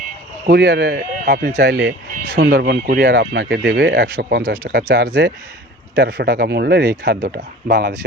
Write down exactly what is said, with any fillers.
কুরিয়ারে আপনি চাইলে সুন্দরবন কুরিয়ার আপনাকে দেবে একশো পঞ্চাশ টাকা চার্জে তেরোশো টাকা মূল্যের এই খাদ্যটা বাংলাদেশে